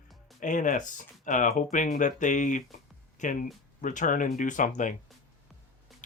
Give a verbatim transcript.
A N S, uh, hoping that they can return and do something.